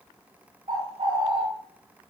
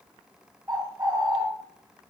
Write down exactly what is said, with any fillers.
(no speech)